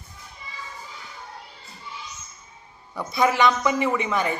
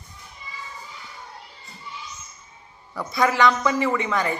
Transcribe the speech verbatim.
फार लांब पण नाही उडी मारायची.